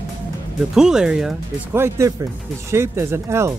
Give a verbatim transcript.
The pool area is quite different. It's shaped as an L.